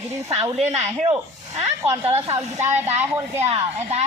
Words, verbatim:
đi pháo lên này hello á còn tao là sao chúng ta đái hôn kìa đái